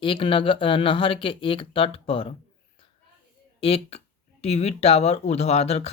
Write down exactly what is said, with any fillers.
एक नहर के एक तट पर एक टीवी टावर ऊर्ध्वाधर